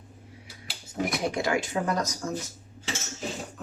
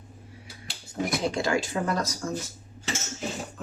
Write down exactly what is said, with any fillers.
Just going to take it out for a minute and